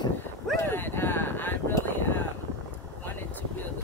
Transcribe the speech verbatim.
But uh, I really um, wanted to build